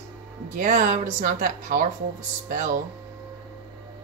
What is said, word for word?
Yeah, but it's not that powerful of a spell.